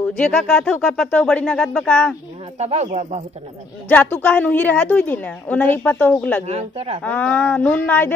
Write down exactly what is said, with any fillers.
जे का कहत का पतो बड़ी नगद बका हां तब बहुत नगद जा तू काहे नु ही रह दुई दिन ओ नहीं पतो हुक लगे हां नून ना